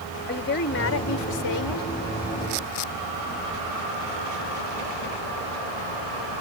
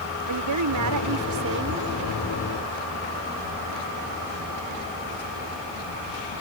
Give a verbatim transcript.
Are you really mad at me for saying it?